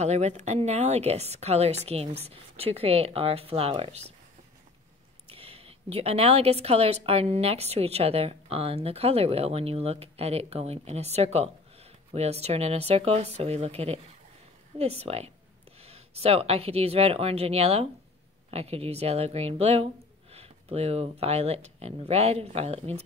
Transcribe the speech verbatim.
color with analogous color schemes to create our flowers. Analogous colors are next to each other on the color wheel when you look at it going in a circle. Wheels turn in a circle, so we look at it this way. So I could use red, orange, and yellow. I could use yellow, green, blue, blue, violet, and red. Violet means